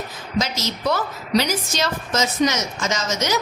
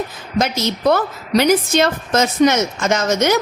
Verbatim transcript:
but இப்போ ministry of personal அதாவது